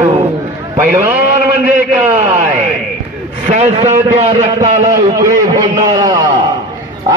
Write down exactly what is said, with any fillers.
पैलवान म्हणजे काय, सळसळत्या रक्ताला उकळी फोडणारा